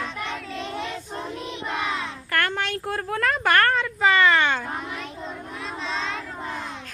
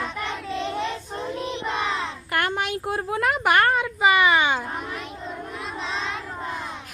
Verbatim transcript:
কামাই করব না বারবার।